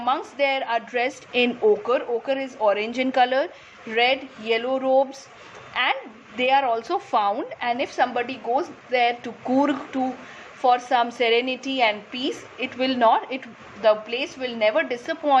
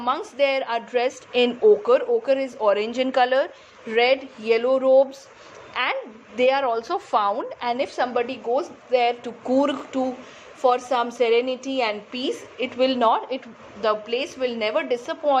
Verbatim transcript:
Monks there are dressed in ochre. Ochre is orange in color, red, yellow robes, and they are also found. And if somebody goes there to Coorg to for some serenity and peace, it will not, it the place will never disappoint.